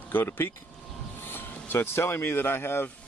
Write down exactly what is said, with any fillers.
go to peak. So it's telling me that I have